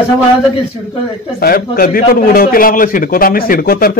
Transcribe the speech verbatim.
असं म्हणायचं की सिडको साहेब कधी पण उडवतील आम्हाला सिडकोत, आम्ही सिडको तर